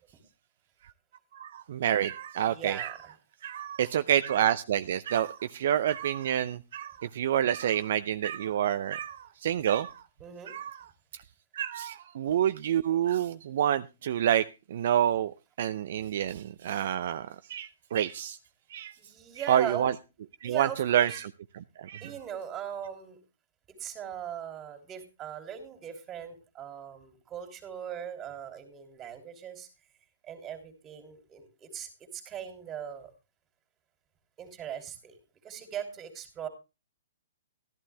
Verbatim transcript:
Married. Ah, okay. Yeah. It's okay to ask like this. Though, if your opinion, if you are, let's say, imagine that you are single, Mm-hmm. would you want to like know an Indian uh, race, or you Yeah, want of, you yeah, want to of learn course. something from them? Mhm. You know, um, it's uh, diff- uh, learning different um, culture. Uh, I mean, languages and everything. It- It's it's kind of interesting because you get to explore